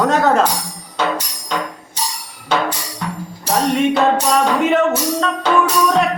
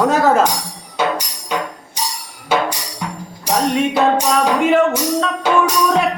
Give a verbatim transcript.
అవునా కదా? తల్లి గర్భగుడిలో ఉన్నప్పుడు